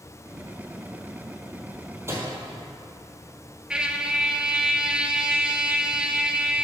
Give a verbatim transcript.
(no speech)